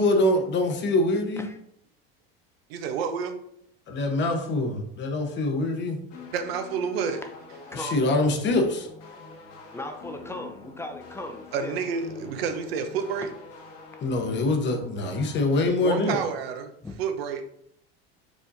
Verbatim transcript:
Don't don't feel weird to you? You said what, Will? That mouthful, that don't feel weird to you? That mouthful of what? Shit, all them stilts. Mouthful of cum. We call it cum. A nigga, because we said foot brake? No, it was the, no, you said way more One than power adder, foot brake,